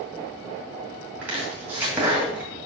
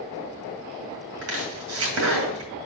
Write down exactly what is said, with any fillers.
(no speech)